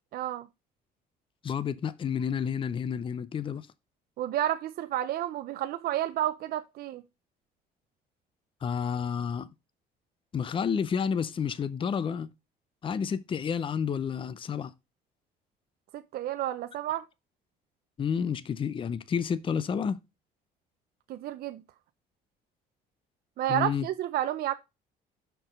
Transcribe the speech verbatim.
اه. بابا بيتنقل من هنا لهنا لهنا لهنا كده بقى. وبيعرف يصرف عليهم وبيخلفوا عيال بقى وكده كتير. آه مخلف يعني بس مش للدرجة. عادي ست عيال عنده ولا سبعة. ست عيال ولا سبعة؟ مم مش كتير يعني، كتير ستة ولا سبعة. كتير جدا. ما يعرفش مم. يصرف عليهم يا عم.